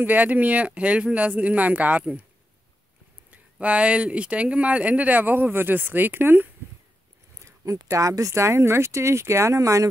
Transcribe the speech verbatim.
Ich werde mir helfen lassen in meinem Garten, weil ich denke mal, Ende der Woche wird es regnen und da bis dahin möchte ich gerne meine